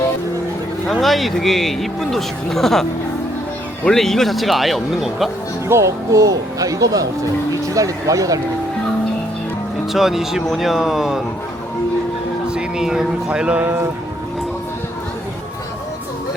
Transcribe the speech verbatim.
상하이 되게 이쁜 도시구나. 원래 이거 자체가 아예 없는 건가? 이거 없고 아 이거만 없어요. 이 주달리 와이어 달리기. 이천이십오 년 시닌 과일러